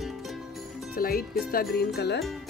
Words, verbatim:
It's a light pista green color.